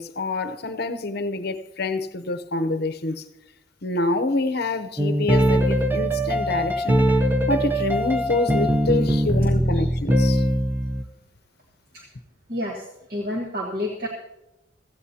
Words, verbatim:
or sometimes even we get friends to those conversations. Now we have G P S that give instant direction, but it removes those little human connections. Yes, even public